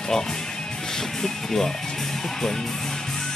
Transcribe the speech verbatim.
あ、フックは、フックはいい。